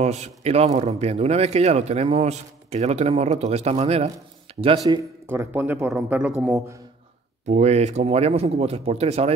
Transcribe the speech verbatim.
y lo vamos rompiendo. Una vez que ya lo tenemos, que ya lo tenemos roto de esta manera, ya sí corresponde por romperlo como, pues, como haríamos un cubo tres por tres. Ahora